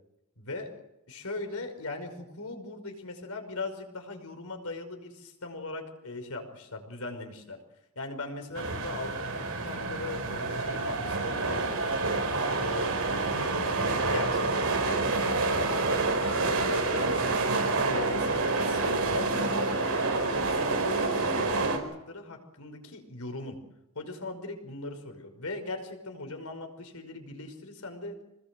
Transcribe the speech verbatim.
Ve şöyle yani hukuku buradaki mesela birazcık daha yoruma dayalı bir sistem olarak e, şey yapmışlar, düzenlemişler. Yani ben mesela burada hakkındaki yorumun. Hoca sana direkt bunları soruyor. Ve gerçekten hocanın anlattığı şeyleri birleştirirsen de